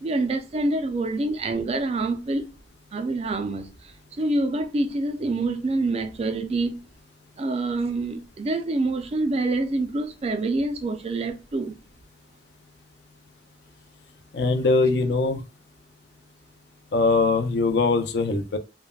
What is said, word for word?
We understand that holding anger harmful uh, will harm us. So yoga teaches us emotional maturity. Um, this emotional balance improves family and social life too. And uh, you know, uh, yoga also help us.